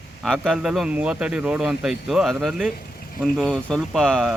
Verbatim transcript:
ಆ ಕಾಲದಲ್ಲಿ ಒಂದು ಮೂವತ್ತು ಅಡಿ ರೋಡು ಅಂತ ಇತ್ತು. ಅದರಲ್ಲಿ ಒಂದು ಸ್ವಲ್ಪ